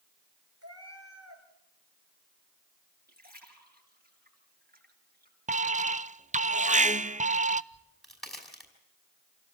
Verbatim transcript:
(no speech)